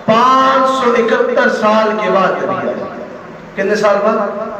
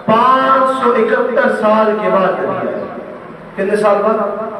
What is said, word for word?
पांच सौ इकहत्तर साल के बाद कितने साल बाद